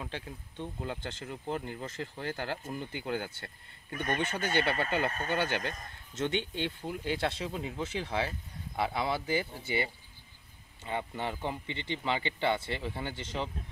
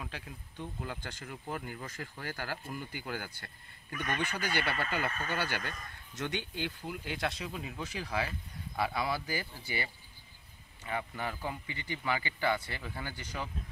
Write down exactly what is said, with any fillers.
ঘন্টা কিন্তু গোলাপ চাষের উপর নির্ভরশীল হয়ে তারা উন্নতি করে যাচ্ছে। কিন্তু ভবিষ্যতে যে ব্যাপারটা লক্ষ্য করা যাবে, যদি এই ফুল এই চাষের উপর নির্ভরশীল হয় আর আমাদের যে আপনার কম্পিটিটিভ মার্কেটটা আছে ওইখানে যেসব